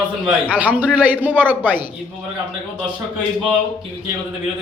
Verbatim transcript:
ভাই আলহামদুলিল্লাহ ঈদ মোবারক ভাই। ঈদ মোবারক আপনাকেও। দর্শককে ঈদ মোবারক। কি কি বলতে বিরতি